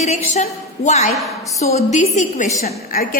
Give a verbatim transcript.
direction y. So this equation I can